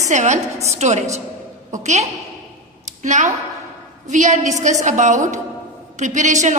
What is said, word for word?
seventh, storage. Okay. Now we are discuss about preparation